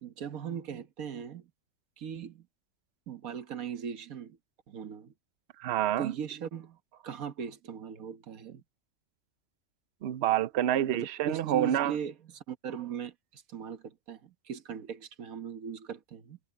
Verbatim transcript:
जब हम कहते हैं कि बाल्कनाइजेशन होना, तो हाँ। ये शब्द कहाँ पे इस्तेमाल होता है? मतलब बाल्कनाइजेशन किस चीज होना। के संदर्भ में इस्तेमाल करते हैं, किस कंटेक्स्ट में हम यूज करते हैं?